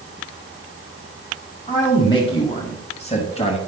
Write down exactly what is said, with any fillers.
"I'll make you one," said Johnny